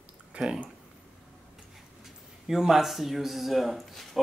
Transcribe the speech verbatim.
Okay. You must use the